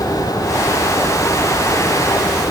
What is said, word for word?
(no speech)